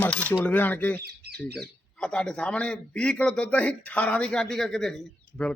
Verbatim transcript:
ਮਰਜ਼ੀ ਚੋਲਵੇ ਆਣ ਕੇ। ਠੀਕ ਹੈ ਜੀ। ਆ ਤੁਹਾਡੇ ਸਾਹਮਣੇ ਵੀਹ ਕਿਲੋ ਦੁੱਧ ਅਸੀਂ ਅਠਾਰਾਂ ਦੀ ਗਾਰੰਟੀ ਕਰਕੇ ਦੇਣੀ। ਬਿਲਕੁਲ।